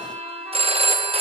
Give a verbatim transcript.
(no speech)